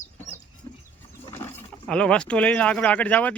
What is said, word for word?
હાલો વસ્તુ લઈને આગળ આગળ જવા